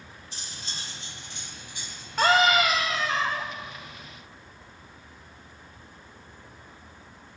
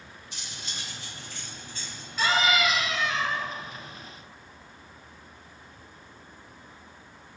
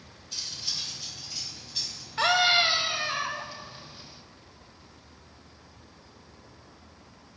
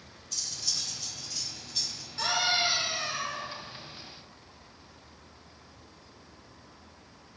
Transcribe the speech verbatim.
(no speech)